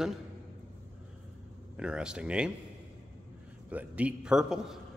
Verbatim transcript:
Interesting name for that deep purple.